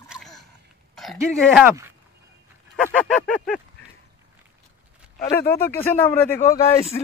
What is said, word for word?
गिर गए आप। अरे दो तो कैसे नाम रहे देखो गाइस।